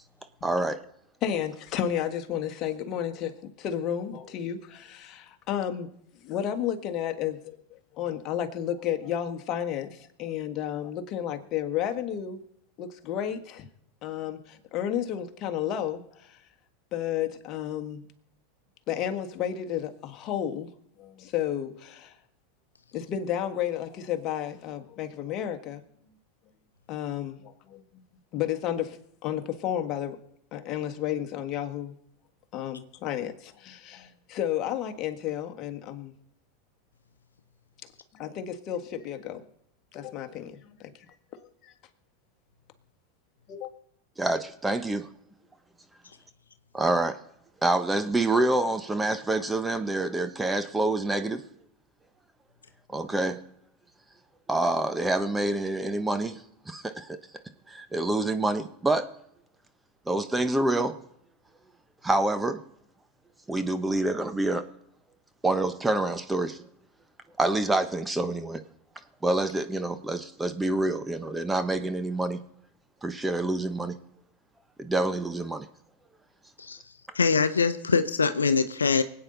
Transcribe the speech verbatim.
All right. Hey, and Tony, I just want to say good morning to, to the room, to you. Um, what I'm looking at is on, I like to look at Yahoo Finance and um, looking like their revenue looks great. Um, the earnings are kind of low, but um, the analysts rated it a, a hold. So it's been downgraded, like you said, by uh, Bank of America, um, but it's under underperformed by the uh, analyst ratings on Yahoo um, Finance. So I like Intel, and um, I think it still should be a go. That's my opinion. Thank you. Gotcha. Thank you. All right. Now let's be real on some aspects of them. Their their cash flow is negative. Okay. Uh, they haven't made any, any money. They're losing money, but those things are real. However, we do believe they're going to be a, one of those turnaround stories. At least I think so, anyway. But let's you know let's let's be real. You know they're not making any money per share. They're losing money. They're definitely losing money. Hey, I just put something in the chat.